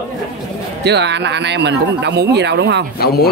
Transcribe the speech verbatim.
Chứ anh anh em mình cũng đâu muốn gì đâu đúng không? Đâu muốn.